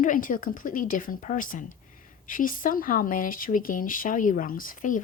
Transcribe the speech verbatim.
her into a completely different person. She somehow managed to regain Xiao Yurong's favor.